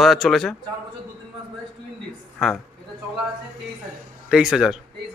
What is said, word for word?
হাজার চলেছে, চার বছর দু তিন মাস বয়স টুইন ডিস্ক। হ্যাঁ, এটা চলা আছে তেইশ হাজার। তেইশ হাজার